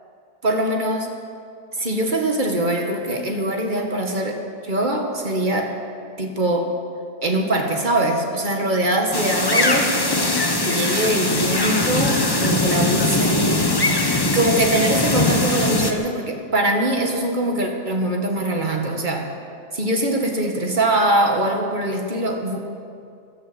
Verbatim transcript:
Por lo menos, si yo fuese a hacer yoga, yo creo que el lugar ideal para hacer yoga sería tipo en un parque, ¿sabes? O sea, rodeada así de árboles, lindo y bonito, con la luz y como que tener ese contacto con la naturaleza, porque para mí esos son como que los momentos más relajantes. O sea, si yo siento que estoy estresada o algo por el estilo,